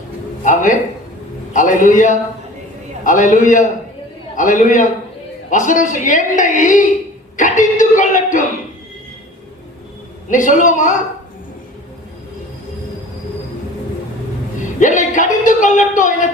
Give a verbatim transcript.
ஆமென். அல்லேலூயா, அல்லேலூயா, அல்லேலூயா. வசனம் என்னை கடிந்து கொள்ளட்டும். நீ சொல்லுவோமா? என்னை கடிந்து கொள்ளட்டும்.